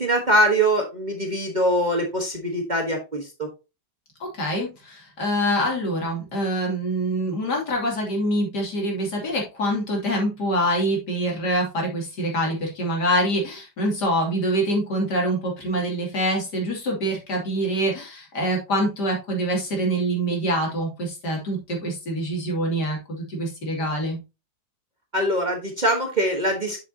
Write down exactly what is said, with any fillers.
Destinatario mi divido le possibilità di acquisto. Okay. Uhm, allora, uhm, un'altra cosa che mi piacerebbe sapere è quanto tempo hai per fare questi regali, perché magari, non so, vi dovete incontrare un po' prima delle feste, giusto per capire, ehm, quanto, ecco, deve essere nell'immediato queste tutte queste decisioni, ecco, tutti questi regali. Allora, diciamo che la dis